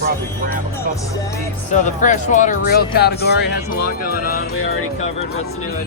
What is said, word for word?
Probably grab a couple of these. So the freshwater reel category has a lot going on. We already covered what's new in